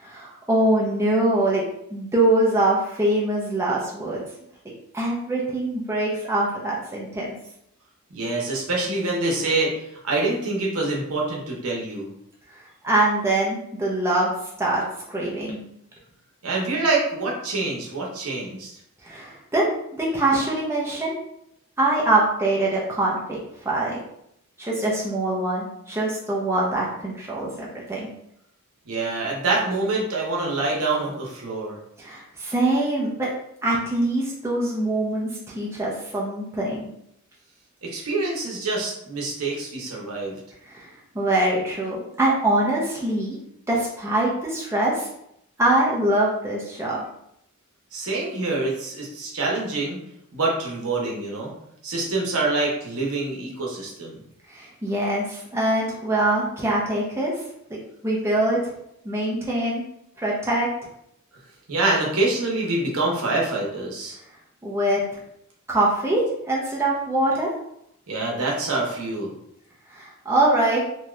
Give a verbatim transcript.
Oh no, like those are famous last words. Like everything breaks after that sentence. Yes, especially when they say, I didn't think it was important to tell you. And then the log starts screaming. And we're like, what changed? What changed? Then they casually mention, I updated a config file. Just a small one, just the one that controls everything. Yeah, at that moment, I want to lie down on the floor. Same, but at least those moments teach us something. Experience is just mistakes we survived. Very true. And honestly, despite the stress, I love this job. Same here, it's, it's challenging but rewarding, you know. Systems are like living ecosystem. Yes, and well, caretakers, like we build, maintain, protect Yeah, and occasionally we become firefighters. with coffee instead of water. Yeah, that's our fuel. All right,